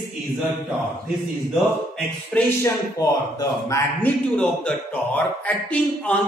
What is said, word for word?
is a torque. This is the expression for the magnitude of the torque acting on